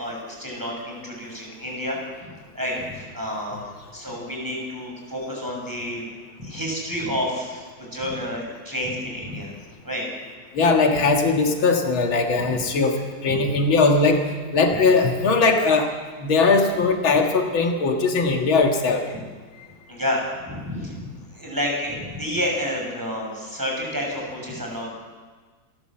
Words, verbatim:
are still not introduced in India, right? Uh, so we need to focus on the history of the uh, trains in India, right? Yeah, like as we discussed, uh, like a history of train in India, also like like uh, you know, like uh, there are so many types of train coaches in India itself. Yeah, like the uh, uh, certain types of coaches are not